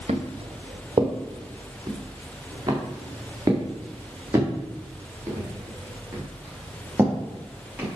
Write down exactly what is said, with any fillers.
(no speech)